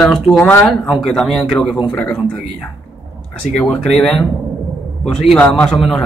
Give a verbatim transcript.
No estuvo mal, aunque también creo que fue un fracaso en taquilla. Así que Wes Craven pues iba más o menos